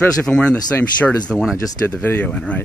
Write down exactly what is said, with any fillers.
Especially if I'm wearing the same shirt as the one I just did the video in, right?